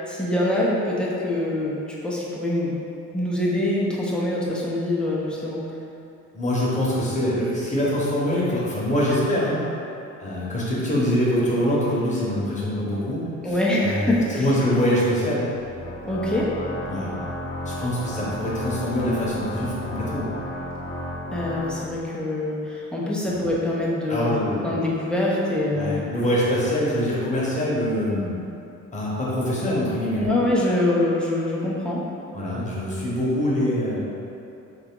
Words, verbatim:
S'il y en a, peut-être que tu penses qu'ils pourraient nous nous aider, transformer notre façon de vivre, heu, justement? Moi, je pense que c'est, heu, ce qui va transformer, enfin enfin moi j'espère, hein, heu, quand j'étais petit, on disait les voitures volantes, aujourd'hui ça m'impressionne pas beaucoup. Ouais. Heu, parce que moi c'est le voyage spatial. OK. Voilà. Je pense que ça pourrait transformer la façon de vivre complètement. Heu, c'est vrai qu'en plus ça pourrait permettre Alors de plein de découvertes et heu ouais, le voyage spatial, ça veut dire commercial, heu, pas pas «professionnel» entre guillemets. Ouais, ouais, je je je comprends. Voilà, je suis beaucoup les, heu